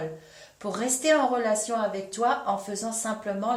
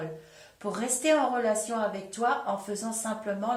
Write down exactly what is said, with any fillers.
pour rester en relation avec toi en faisant simplement